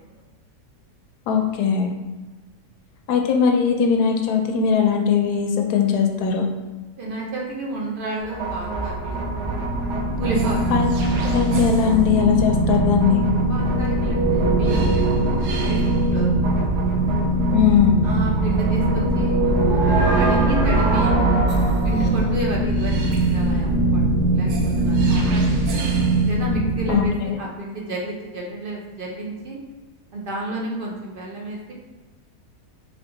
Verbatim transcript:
Okay. అయితే మరి ఇది వినాయక చవితికి మీరెలాంటివి సిద్ధం చేస్తారు? వినాయక చవితికి ఉండ్రాళ్ళు, పానకాలు, పులిహోర. పానకాలంటే ఎలా అండి? ఎలా చేస్తారు దాన్ని? పానకానికేంటి బియ్యం తీసుకొచ్చి మైసూర్ హ్మ్. ఆ! పిండి తీసుకొచ్చి ఆహ్, కడిగి తడి బియ్యం, పిండి కొట్టు ఇవ ఇదివరకింది అలా కొట్టు లేకపోతే దాన్ని ఆటానికి లేదా మిక్సీలో ఓకే. వేసి ఆ పిండి జల్లించి జల్లెడలో వేసి జల్లించి దానిలోనే కొంచెం బెల్లమేసి